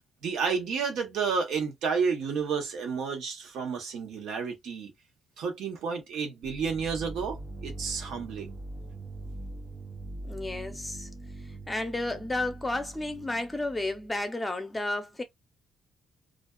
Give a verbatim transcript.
The idea that the entire universe emerged from a singularity thirteen point eight billion years ago, it's humbling. Yes. And uh, the cosmic microwave background, the